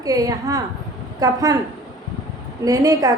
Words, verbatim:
के यहाँ कफन लेने का